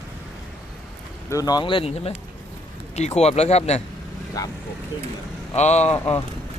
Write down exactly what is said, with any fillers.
ดูน้องเล่นใช่ไหมกี่ขวบแล้วครับเนี่ยสามขวบครึ่งอ๋ออ๋อ